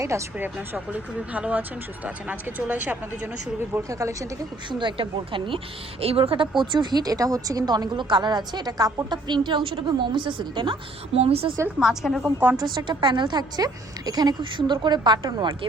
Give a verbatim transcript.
আশা করি আপনারা সকলে খুবই ভালো আছেন, সুস্থ আছেন। আজকে চলে এসে আপনাদের জন্য সুরভি বোরখা কালেকশন থেকে খুব সুন্দর একটা বোরখা নিয়ে। এই বোরখাটা প্রচুর হিট, এটা হচ্ছে কিন্তু অনেকগুলো কালার আছে। এটা কাপড়টা প্রিন্টের অংশটা হবে মমিসা সিল্ক, তাই না? মমিসা সিল্ক, মাঝখানে এরকম কন্ট্রাস্ট একটা প্যানেল থাকছে, এখানে খুব সুন্দর করে বাটন ওয়ার্ক